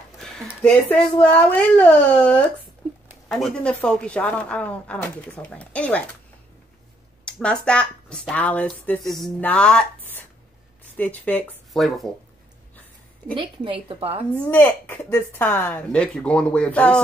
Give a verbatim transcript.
This is how it looks. I need what? them to focus, y'all. I don't, I don't, I don't get this whole thing. Anyway, my style, stylist. This is not Stitch Fix. Flavorful. Nick made the box. Nick this time. Nick, you're going the way of Jason. So